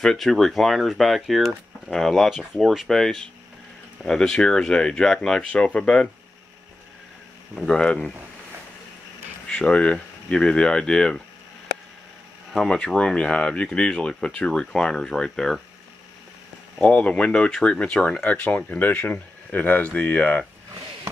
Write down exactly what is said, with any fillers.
Fit two recliners back here, uh, lots of floor space. Uh, this here is a jackknife sofa bed. I'm going to go ahead and show you, give you the idea of how much room you have. You can easily put two recliners right there. All the window treatments are in excellent condition. It has the uh,